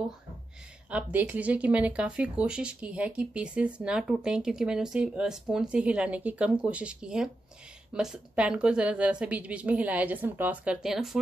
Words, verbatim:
तो आप देख लीजिए कि मैंने काफ़ी कोशिश की है कि पीसेस ना टूटें, क्योंकि मैंने उसे स्पून से हिलाने की कम कोशिश की है। बस पैन को ज़रा ज़रा सा बीच बीच में हिलाया, जैसे हम टॉस करते हैं ना, फुल